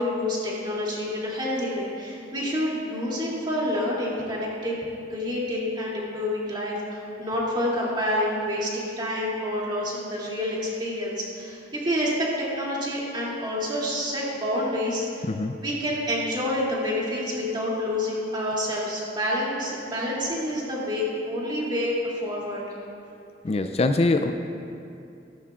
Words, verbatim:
use technology in a healthy way. We should use it for learning, connecting, creating, and improving life, not for comparing, wasting time, or losing the real experience. If we respect technology and also set boundaries, Hmm. we can enjoy the benefits without losing ourselves. Balance, balancing is the way, only way forward. Yes, Chancy,